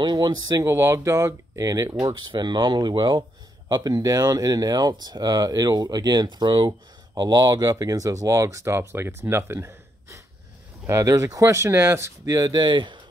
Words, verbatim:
Only one single log dog, and it works phenomenally well. Up and down, in and out. Uh, it'll, again, throw a log up against those log stops like it's nothing. Uh, there was a question asked the other day